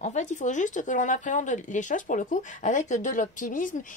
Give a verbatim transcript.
En fait, il faut juste que l'on appréhende les choses, pour le coup, avec de l'optimisme